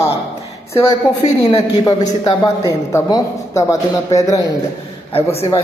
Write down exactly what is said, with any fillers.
Você vai conferindo aqui para ver se tá batendo, tá bom? Se tá batendo a pedra ainda. Aí você vai